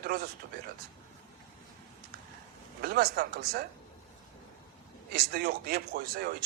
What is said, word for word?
o'zi tutib beradi. Bilmasdan qilsa, esda yo'q deb qo'ysa yo